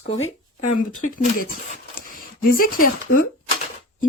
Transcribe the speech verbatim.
scorer un truc négatif. Les éclairs E,